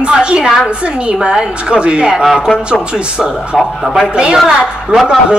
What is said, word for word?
哦，一郎是你们，告诉啊观众最色的，好，那拜个没有了，乱到河。